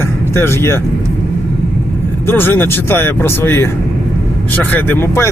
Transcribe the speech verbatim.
теж є. Дружина читає про свої шахеди-мопеди.